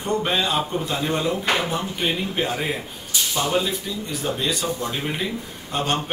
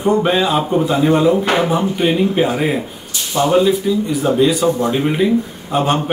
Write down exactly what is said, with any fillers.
तो मैं आपको बताने वाला हूँ कि अब हम ट्रेनिंग पे आ रहे हैं। Power lifting is the base of body building. अब हम